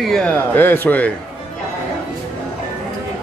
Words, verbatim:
Eso es.